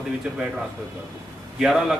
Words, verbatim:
ਦੇ ਵਿੱਚ ਰੁਪਏ ਟ੍ਰਾਂਸਫਰ ਕਰ ਦਿਓ। ਗਿਆਰਾਂ ਲੱਖ